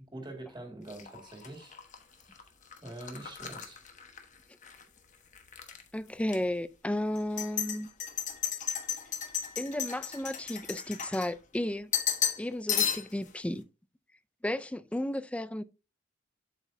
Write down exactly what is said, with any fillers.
Guter Gedankengang tatsächlich. Äh, nicht schlecht. Okay. Ähm, in der Mathematik ist die Zahl e ebenso wichtig wie Pi. Welchen ungefähren